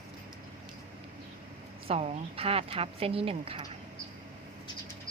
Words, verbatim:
สองพาดทับเส้นที่หนึ่งค่ะ